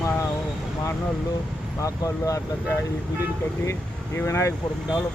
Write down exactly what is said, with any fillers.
మా మా అన్నోళ్ళు మా అక్కళ్ళు అట్లా ఈ గుడిని కట్టి ఈ వినాయకపురం డెవలప్